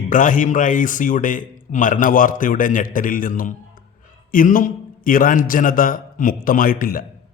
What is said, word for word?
ഇബ്രാഹിം റയീസിയുടെ മരണവാർത്തയുടെ ഞെട്ടലിൽ നിന്നും ഇന്നും ഇറാൻ ജനത മുക്തമായിട്ടില്ല.